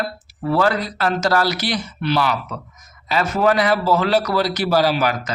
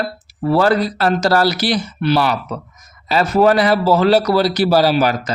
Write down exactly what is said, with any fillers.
वर्ग अंतराल की माप। एफ वन है बहुलक वर्ग की बारंबारता।